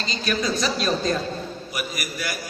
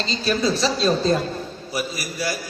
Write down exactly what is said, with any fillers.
kiếm được rất nhiều tiền. But in that